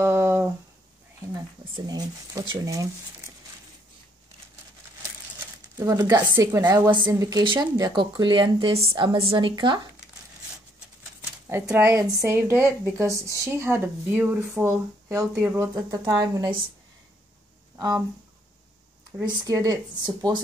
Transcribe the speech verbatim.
Oh, hang on, what's the name? What's your name? The one who got sick when I was in vacation, the Cuculianthus amazonica. I tried and saved it because she had a beautiful, healthy root at the time when I um, rescued it. Supposedly